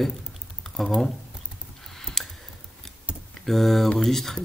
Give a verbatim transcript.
avant. Le registre